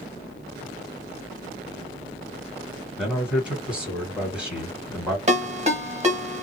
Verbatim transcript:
Then Arthur took the sword by the sheath, and by